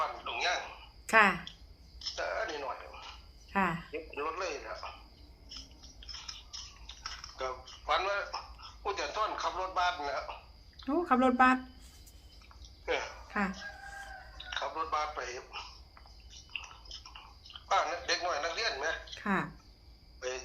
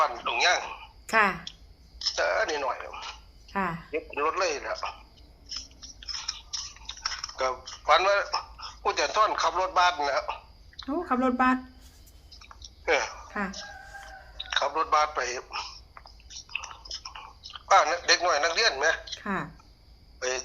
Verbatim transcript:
ปั่นตรงย่างค่ะแต่นิดหน่อยค่ะเก็บรถเลยนะกับฝันว่าผู้จัดต้อนขับรถบัสนะโอ้ขับรถบัสเออค่ะขับรถบัสไปบ้านเด็กหน่อยนักเรียนไหมค่ะ